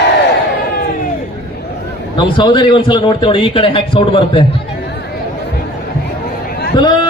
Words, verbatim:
ನಮ್ ಸಹೋದರಿ ಒಂದ್ಸಲ ನೋಡ್ತೀವಿ ನೋಡಿ, ಈ ಕಡೆ ಹ್ಯಾಕ್ ಸೌಂಡ್ ಬರುತ್ತೆ.